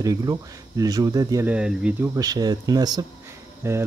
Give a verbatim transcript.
تريقلو الجودة ديال الفيديو باش تناسب